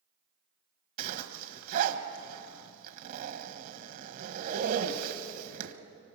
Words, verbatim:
(no speech)